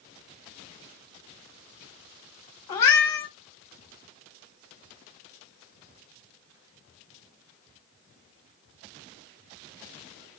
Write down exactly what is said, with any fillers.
(no speech)